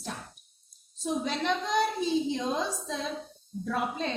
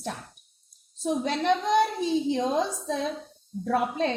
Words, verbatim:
start. So whenever he hears the droplet